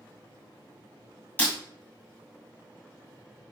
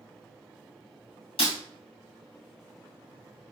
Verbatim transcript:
(no speech)